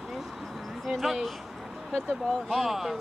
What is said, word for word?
and they put the ball in.